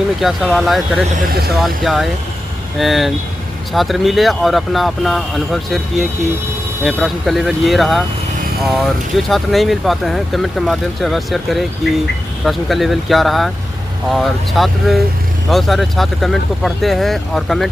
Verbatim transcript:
में क्या सवाल आए, करंट अफेयर के सवाल क्या आए, छात्र मिले और अपना अपना अनुभव शेयर किए कि प्रश्न का लेवल ये रहा। और जो छात्र नहीं मिल पाते हैं कमेंट के माध्यम से अवश्य शेयर करें कि प्रश्न का लेवल क्या रहा। और छात्र बहुत सारे छात्र कमेंट को पढ़ते हैं और कमेंट